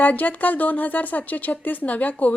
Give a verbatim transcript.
राज्यात काल दोन हजार सातशे छत्तीस नव्या कोविड